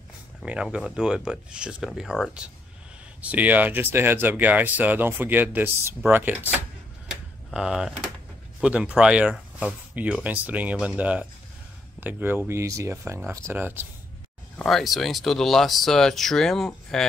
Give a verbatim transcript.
I mean, I'm gonna do it, but it's just gonna be hard. So yeah, just a heads up, guys. Uh, don't forget this brackets. Uh, put them prior of you installing even that. The grill will be easy, I think, after that. Alright, so install the last uh, trim, and